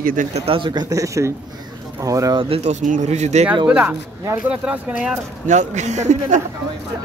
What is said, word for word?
दिल तता सुका थे सही और दिल तो उसमें घर जो देख लो यार गोला यार गोला त्रास करना यार इंटरव्यू लेना